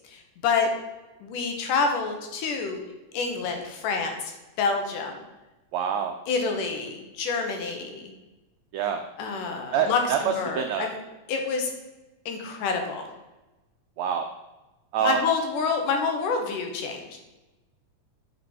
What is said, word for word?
But we traveled to England, France, Belgium, Wow. Italy, Germany, Yeah. uh, That that must have been Luxembourg. I, a it was incredible. wow. My Um whole world, my whole worldview changed.